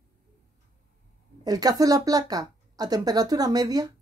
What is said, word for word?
El cazo en la placa a temperatura media